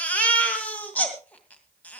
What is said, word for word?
(no speech)